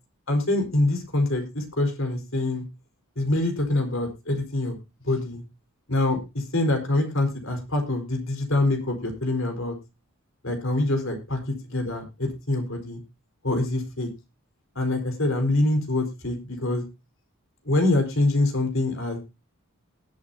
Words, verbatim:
I'm saying in this context, this question is saying is mainly talking about editing your body. Now, it's saying that can we count it as part of the digital makeup you're telling me about? Like, can we just like pack it together, editing your body, or is it fake? And like I said, I'm leaning towards fake because when you're changing something as